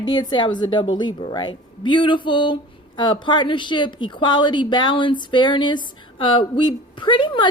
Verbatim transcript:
I did say I was a double Libra, right? Beautiful, uh, partnership, equality, balance, fairness. Uh, we pretty much